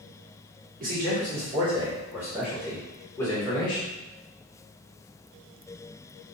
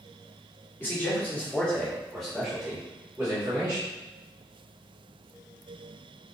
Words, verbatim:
You see, Jefferson's forte, or specialty, was information.